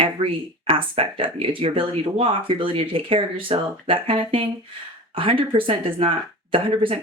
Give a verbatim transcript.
every aspect of you. It's your ability to walk, your ability to take care of yourself, that kind of thing. one hundred percent does not, the one hundred percent